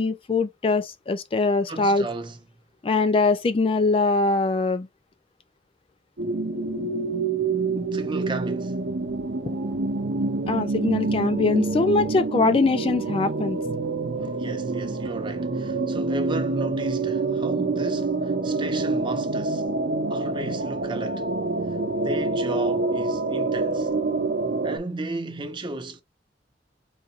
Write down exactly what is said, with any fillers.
food uh, s- uh, st- uh, Food stalls stalls. and uh, signal uh, Signal cabins. uh, signal campaign. So much uh, coordinations happens. Yes, yes, you're right. So, ever noticed how these station masters always look alert? Their job is intense and they ensure